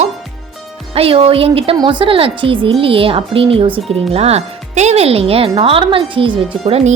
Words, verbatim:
ஐயோ என்கிட்ட mozzarella cheese இல்லையே அப்படின்னு யோசிக்கிறீங்களா? தேவையில்லைங்க, நார்மல் சீஸ் வச்சு கூட நீ